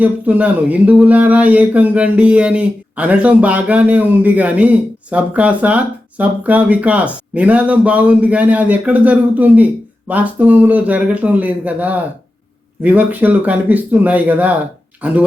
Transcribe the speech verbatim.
చెప్తున్నాను, హిందువులారా ఏకంగండి అని అనటం బాగానే ఉంది గాని సబ్కా సాత్ సబ్కా వికాస్ నినాదం బాగుంది కానీ అది ఎక్కడ జరుగుతుంది? వాస్తవంలో జరగటం లేదు కదా, వివక్షలు కనిపిస్తున్నాయి కదా. అందువల్ల